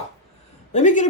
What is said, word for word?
Demek ki